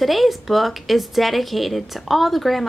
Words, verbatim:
Today's book is dedicated to all the grandmas